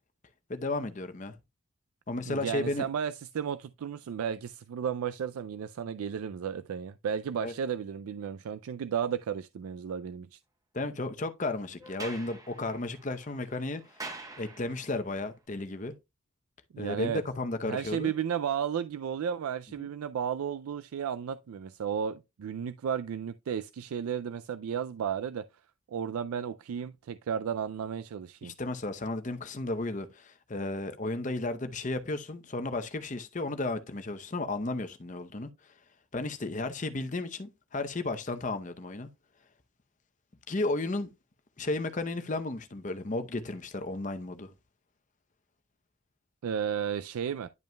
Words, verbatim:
Ve devam ediyorum ya. O mesela şey Yani sen beni bayağı sistemi oturtturmuşsun. Belki sıfırdan başlarsam yine sana gelirim zaten ya. Belki evet, başlayabilirim bilmiyorum şu an. Çünkü daha da karıştı mevzular benim için. değil mi? Çok, çok karmaşık ya. Oyunda o karmaşıklaşma mekaniği eklemişler bayağı deli gibi. Ee, Yani benim de evet. kafamda Her şey karışıyordu. birbirine bağlı gibi oluyor ama her şey birbirine bağlı olduğu şeyi anlatmıyor. Mesela o günlük var. Günlükte eski şeyleri de mesela bir yaz bari de oradan ben okuyayım, tekrardan anlamaya çalışayım. İşte mesela sana dediğim kısım da buydu. Ee, oyunda ileride bir şey yapıyorsun, sonra başka bir şey istiyor, onu devam ettirmeye çalışıyorsun ama anlamıyorsun ne olduğunu. Ben işte her şeyi bildiğim için her şeyi baştan tamamlıyordum oyunu. Ki oyunun şey mekaniğini falan bulmuştum böyle. Mod getirmişler, online modu. Ee, şey mi?